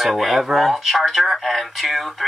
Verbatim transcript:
whatsoever. Wall charger and two, three